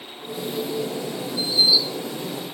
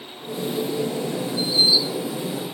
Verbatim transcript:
(no speech)